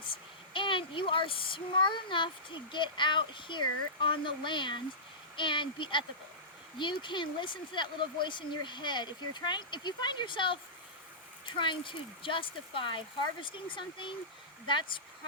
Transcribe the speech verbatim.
and you are smart enough to get out here on the land and be ethical. You can listen to that little voice in your head. If you're trying, if you find yourself trying to justify harvesting something, that's